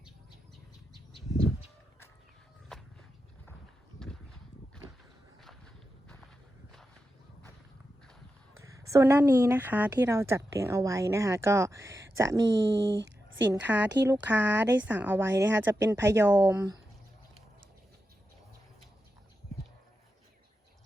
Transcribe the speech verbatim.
โซนด้านนี้นะคะที่เราจัดเรียงเอาไว้นะคะก็จะมีสินค้าที่ลูกค้าได้สั่งเอาไว้นะคะจะเป็นพยอม